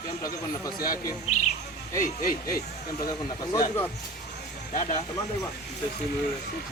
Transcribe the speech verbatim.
Kila mtu kwa nafasi yake. Hey, hey, hey. Kila mtu kwa nafasi yake. Dada, simu ile.